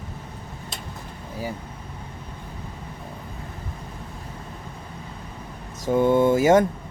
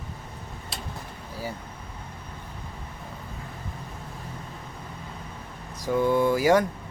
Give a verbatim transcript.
Ayan. So, yun.